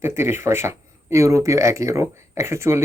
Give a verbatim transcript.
তেত্রিশ পয়সা। ইউরোপীয় এক ইউরো একশো চুয়াল্লিশ